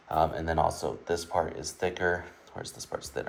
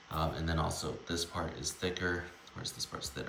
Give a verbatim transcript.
Um, and then also this part is thicker, whereas this part's thinner.